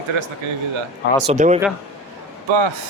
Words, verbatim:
Interesno che mi vede. А судили? Па,